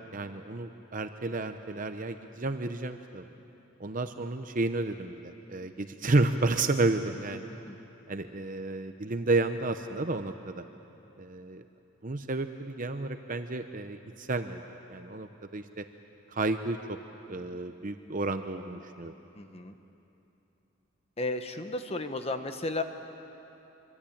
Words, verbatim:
Yani onu ertele, ertele, er ya gideceğim vereceğim kitabı. Ondan sonra onun şeyini ödedim bir de, eee, geciktirme parasını ödedim yani. Hani, eee, dilim de yandı aslında da o noktada. Eee, bunun sebepleri genel olarak bence, eee, içsel mevcut. Yani o noktada, işte, kaygı çok, eee, büyük bir oranda olduğunu düşünüyorum. Hı hı. Eee, şunu da sorayım o zaman, mesela